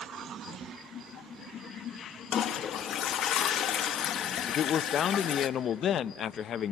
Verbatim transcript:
If it were found in the animal then, after having